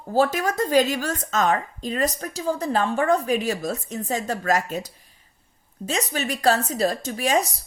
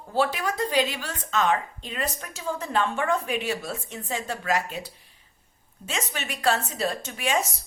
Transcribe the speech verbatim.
whatever the variables are, irrespective of the number of variables inside the bracket, this will be considered to be as